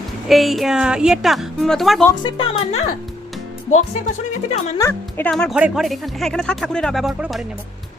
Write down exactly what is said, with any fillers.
এই ইয়েটা তোমার বক্সেরটা আমার না, বক্সের কাসুরি মেথিটা আমার না, এটা আমার ঘরে ঘরে এখানে, হ্যাঁ এখানে থাক, ঠাকুরেরা ব্যবহার করে ঘরে নেবো।